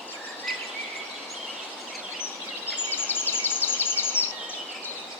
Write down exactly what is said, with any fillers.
(no speech)